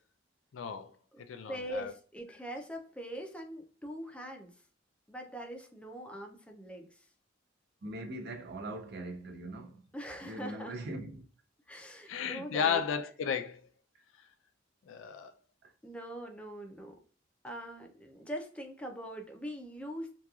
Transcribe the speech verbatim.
No, it will not have. Face. It has a face and two hands, but there is no arms and legs. Maybe that all out character, you know. You remember him? No, Yeah, guys. that's correct. Uh, No, no, no. Uh, just think about we use